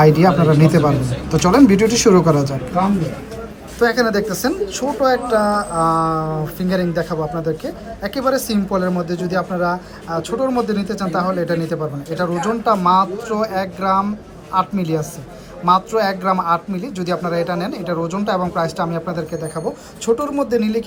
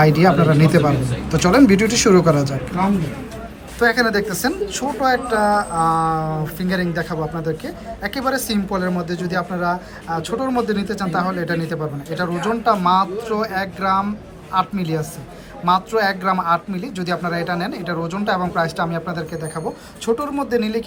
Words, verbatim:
Idea আপনারা নিতে পারবেন। তো চলেন ভিডিওটি শুরু করা যাক। তো এখানে দেখতেছেন ছোট একটা ফিঙ্গারিং দেখাবো আপনাদেরকে, একেবারে সিম্পলের মধ্যে। যদি আপনারা ছোটোর মধ্যে নিতে চান তাহলে এটা নিতে পারবেন। এটার ওজনটা মাত্র এক গ্রাম আট মিলি আছে, মাত্র এক গ্রাম আট মিলি। যদি আপনারা এটা নেন, এটার ওজনটা এবং প্রাইসটা আমি আপনাদেরকে দেখাবো। ছোটোর মধ্যে নিলে